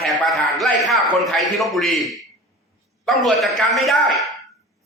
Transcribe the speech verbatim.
แหกปาฐานไล่ฆ่าคนไทยที่ลพบุรีตำรวจจัดการไม่ได้